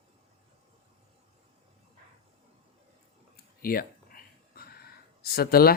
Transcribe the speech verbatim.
Ya. Setelah